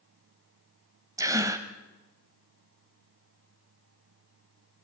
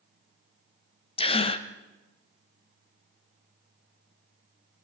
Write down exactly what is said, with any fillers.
(no speech)